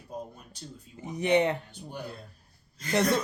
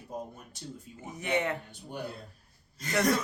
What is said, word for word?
Ball one too if you want yeah. that one as well. Yeah.